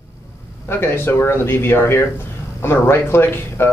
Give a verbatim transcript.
Okay, so we're on the D V R here. I'm going to right click uh,